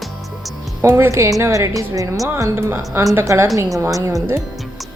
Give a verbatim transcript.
உங்களுக்கு என்ன வெரைட்டிஸ் வேணுமோ அந்த அந்த கலர் நீங்கள் வாங்கி வந்து